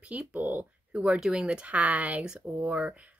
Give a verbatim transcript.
people who are doing the tags or